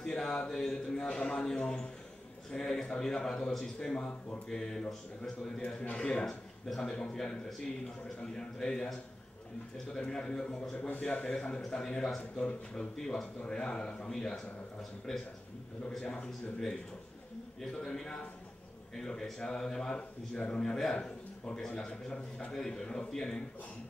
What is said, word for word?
Era de determinado tamaño genera inestabilidad para todo el sistema porque los, el resto de entidades financieras dejan de confiar entre sí, no se prestan dinero entre ellas. Esto termina teniendo como consecuencia que dejan de prestar dinero al sector productivo, al sector real, a las familias, a, a las empresas. Es lo que se llama crisis del crédito. Y esto termina en lo que se ha dado a llamar crisis de la economía real, porque si las empresas necesitan crédito y no lo obtienen,